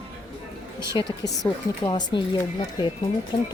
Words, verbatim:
Ще такі сукні класні є в блакитному принту.